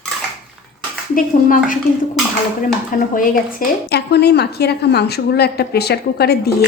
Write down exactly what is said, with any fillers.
দেখুন মাংস কিন্তু খুব ভালো করে মাখানো হয়ে গেছে। এখন এই মাখিয়ে রাখা মাংসগুলো একটা প্রেসার কুকারে দিয়ে